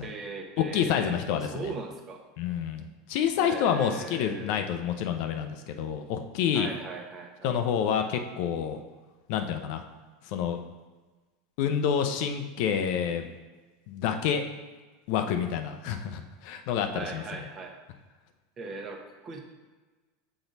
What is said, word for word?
大きいサイズの人はですね。そうなんですか。うん、小さい人はもうスキルないともちろんダメなんですけど、大きい人の方は結構なんていうのかな、その運動神経だけ枠みたいなのがあったりしますね。はいはいはい。えー、だから黒